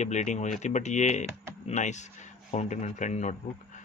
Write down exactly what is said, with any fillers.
Bleeding हो जाती है। बट ये nice fountain and pen notebook